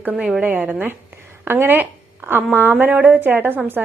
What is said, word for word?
ഇവിടെയായിരുന്നേ. അങ്ങനെ മാമനോട് ചേട്ടൻ സംസാരിച്ചു.